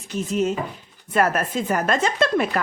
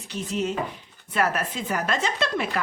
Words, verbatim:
कीजिए ज़्यादा से ज़्यादा जब तक मैं